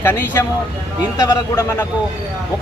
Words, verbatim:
కనీసము ఇంతవరకు కూడా మనకు